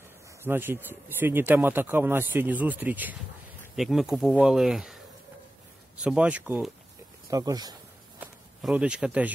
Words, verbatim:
Значить, сьогодні тема така, у нас сьогодні зустріч, як ми купували собачку, також родичка теж